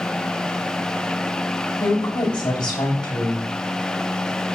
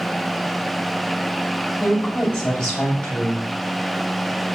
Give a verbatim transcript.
They were quite satisfactory.